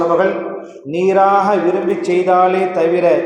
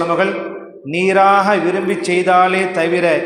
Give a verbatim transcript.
நீராக விரும்பி செய்தாலே தவிர